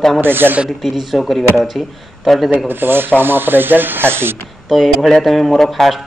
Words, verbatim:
आम रिजल्ट तीस शो कर तो ये देख सम ऑफ रिजल्ट थर्टी तो ये तुम मोर फास्ट